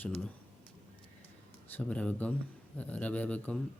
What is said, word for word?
Rabeya Begum Rabeya Begum